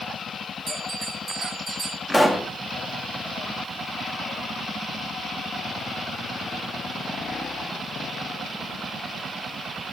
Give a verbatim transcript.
(no speech)